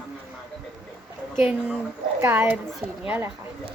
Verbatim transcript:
เกณฑ์กายสีนี้แหละค่ะ